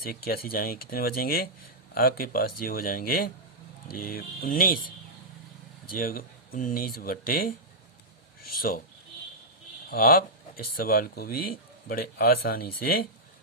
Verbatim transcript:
से इक्यासी जाएंगे, कितने बचेंगे आपके पास? ये हो जाएंगे ये उन्नीस, ये उन्नीस बटे सौ। आप इस सवाल को भी बड़े आसानी से